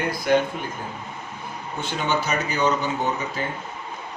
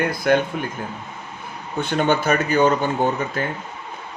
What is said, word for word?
Self लिख लेना। Question number third की ओर अपन गौर करते हैं।